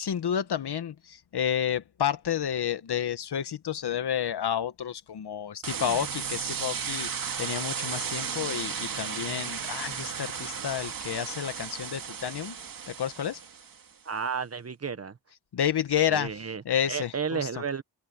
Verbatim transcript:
Sin duda también eh, parte de, de su éxito se debe a otros como Steve Aoki, que Steve Aoki tenía mucho más tiempo y, y también, ay, este artista, el que hace la canción de Titanium, ¿te acuerdas cuál es? Ah, David Guetta. David Guetta, sí, ese. Él es el,